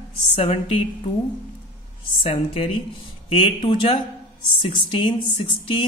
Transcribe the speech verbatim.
seventy two, seven carry, eight to जा sixteen, sixteen